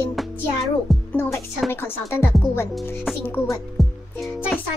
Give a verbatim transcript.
加入 Novex 成为 consultant 的顾问，新顾问。在三